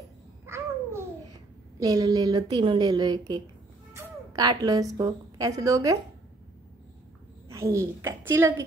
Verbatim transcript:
ले लो ले लो, तीनों ले लो, एक एक काट लो इसको। कैसे दोगे भाई? कच्ची लौकी